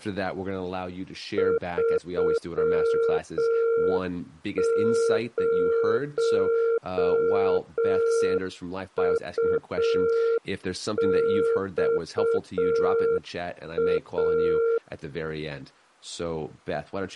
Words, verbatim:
After that, we're going to allow you to share back, as we always do in our master classes, one biggest insight that you heard. So uh, while Beth Sanders from LifeBio is asking her question, if there's something that you've heard that was helpful to you, drop it in the chat, and I may call on you at the very end. So, Beth, why don't you